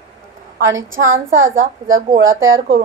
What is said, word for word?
आणि छानसा असा त्याचा गोळा तयार करून